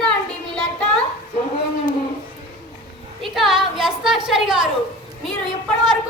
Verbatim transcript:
అండి మీ లెక్క. ఇక వ్యస్తాక్షరి గారు, మీరు ఇప్పటి వరకు